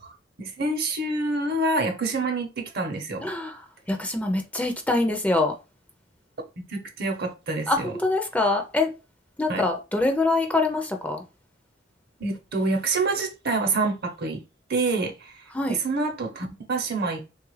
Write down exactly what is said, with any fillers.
で、先週は屋久島に行ってきたんですよ。屋久島めっちゃ行きたいんですよ。めちゃくちゃ良かったであ、すよ。本当ですか？え、なんはい。か、どれぐらい行かれましたか？えっと、屋久島自体はさんぱく行って、で、はい。その後種子島行っ